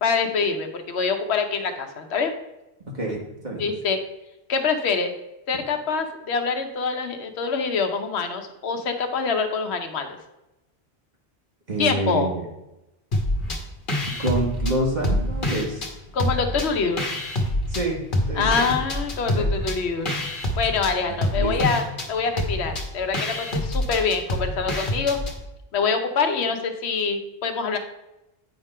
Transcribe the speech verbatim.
para despedirme, porque voy a ocupar aquí en la casa, ¿está bien? Ok, está bien. Dice, ¿qué prefieres? ¿Ser capaz de hablar en todos los, en todos los idiomas humanos o ser capaz de hablar con los animales? Eh, ¡Tiempo! Con los animales. Como el doctor Dolittle. Sí. Ah, como el doctor Dolittle. Bueno, Alejandro, me voy a, me voy a retirar. De verdad que la pasé súper bien conversando contigo. Me voy a ocupar y yo no sé si podemos hablar